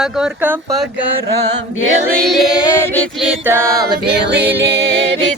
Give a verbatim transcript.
По горкам, по горам белый лебедь летал, белый лебедь